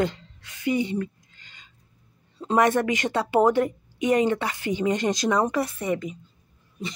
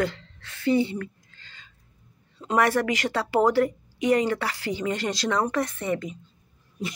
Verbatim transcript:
firme. Mas a bicha tá podre e ainda tá firme. A gente não percebe.